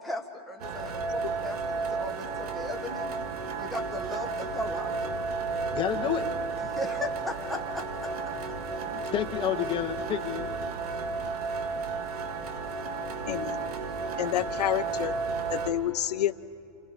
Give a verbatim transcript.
Pastor Ernest, all the pastors and all this stuff, the evidence, you got to love the Torah. Gotta do it. Thank you, Elder Gillen. Thank you. Amen. And that character, that they would see it